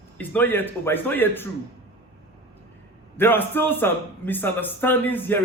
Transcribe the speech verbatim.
It's not yet over. It's not yet true. There are still some misunderstandings here